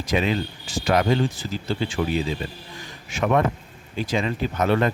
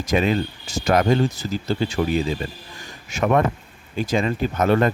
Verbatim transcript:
Channel travel with সুদীপ্তকে ছড়িয়ে দেবেন। সবার এই চ্যানেলটি ভালো লাগে